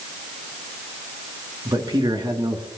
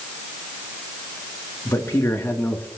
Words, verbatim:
But Peter had no